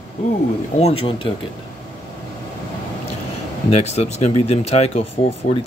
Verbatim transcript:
Ooh, the orange one took it. Next up is going to be them Tyco four forty